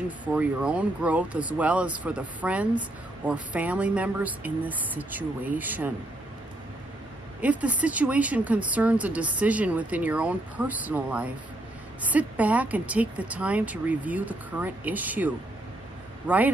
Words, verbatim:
for your own growth as well as for the friends or family members in this situation. If the situation concerns a decision within your own personal life, sit back and take the time to review the current issue. Write